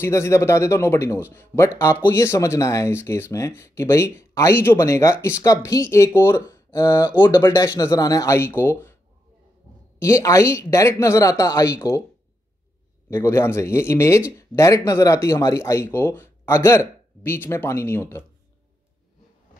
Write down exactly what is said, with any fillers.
सीधा सीधा बता देता हूँ, नोबडी नोज। बट आपको ये समझना है इस केस में कि भाई आई जो बनेगा इसका भी एक और ओ डबल डैश नजर आना है आई को। ये आई डायरेक्ट नजर आता आई को, देखो ध्यान से, ये इमेज डायरेक्ट नजर आती हमारी आई को अगर बीच में पानी नहीं होता।